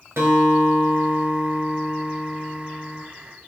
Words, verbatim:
(no speech)